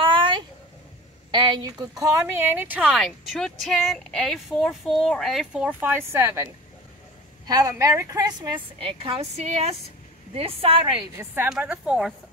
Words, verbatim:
And you could call me anytime, two one zero, eight four four, eight four five seven. Have a Merry Christmas and come see us this Saturday, December the fourth.